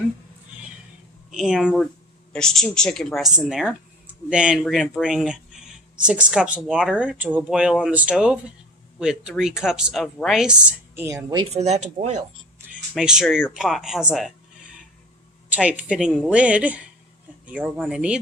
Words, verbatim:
And we're there's two chicken breasts in there. Then we're going to bring six cups of water to a boil on the stove with three cups of rice and wait for that to boil. Make sure your pot has a tight fitting lid. You're going to need